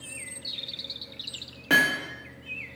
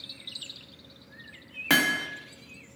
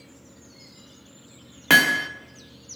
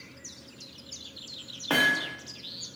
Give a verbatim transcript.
(no speech)